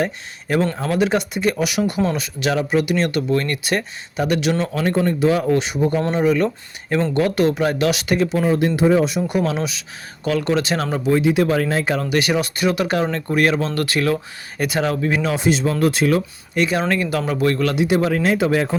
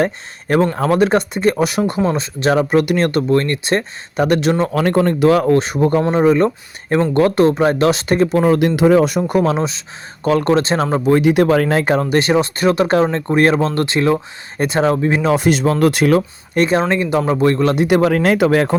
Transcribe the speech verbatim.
এবং আমাদের কাছ থেকে অসংখ্য মানুষ যারা প্রতিনিয়ত বই নিচ্ছে তাদের জন্য অনেক অনেক দোয়া ও শুভকামনা রইল। এবং গত প্রায় দশ থেকে পনেরো দিন ধরে অসংখ্য মানুষ কল করেছেন, আমরা বই দিতে পারি নাই কারণ দেশের অস্থিরতার কারণে কুরিয়ার বন্ধ ছিল, এছাড়াও বিভিন্ন অফিস বন্ধ ছিল, এই কারণে কিন্তু আমরা বইগুলো দিতে পারি নাই। তবে এখন